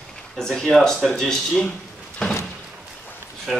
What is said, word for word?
Ezechiela czterdzieści.